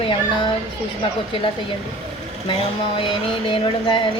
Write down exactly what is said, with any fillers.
ఏమన్నా చూసి మాకు వచ్చేలా చెయ్యండి. మేము ఏమీ లేని వాళ్ళం కానీ